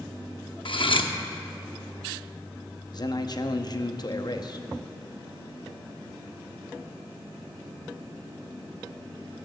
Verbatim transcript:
Then I challenge you to a race.